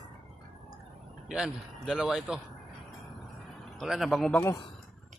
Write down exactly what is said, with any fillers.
Yan, dalawa ito. Wala na, bango-bango.